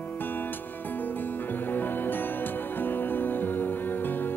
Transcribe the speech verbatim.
(no speech)